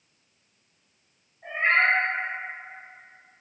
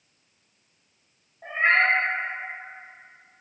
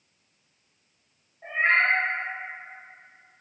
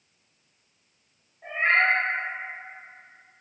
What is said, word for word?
(no speech)